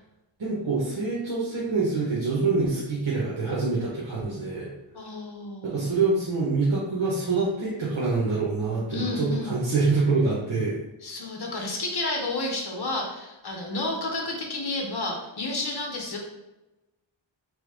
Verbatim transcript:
でもこう成長していくにつれて徐々に好き嫌いが出始めたっていう感じで、なんかそれはその味覚が育っていったからなんだろうなっていうのはちょっと感じているところがあって、